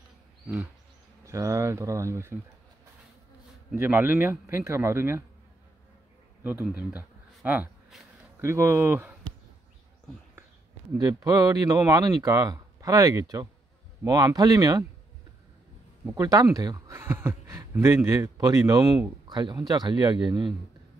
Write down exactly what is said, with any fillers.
음, 잘 돌아다니고 있습니다. 이제 마르면, 페인트가 마르면 넣어두면 됩니다. 아, 그리고 이제 벌이 너무 많으니까 팔아야겠죠. 뭐 안 팔리면 목걸 따면 돼요. 근데 이제 벌이 너무 관, 혼자 관리하기에는